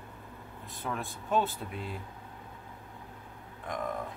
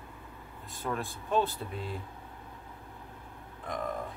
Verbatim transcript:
They're sort of supposed to be uh,